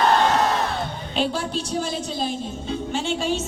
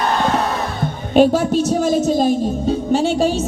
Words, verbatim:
एक बार पीछे वाले चलाएंगे। मैंने कहीं